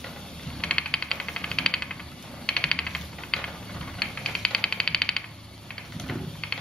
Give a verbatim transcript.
(no speech)